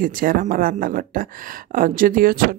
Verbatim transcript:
আর আমার রান্নাঘরটা যদিও ছোট